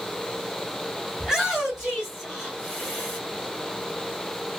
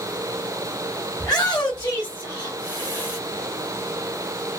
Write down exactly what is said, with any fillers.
Oh, Jesus!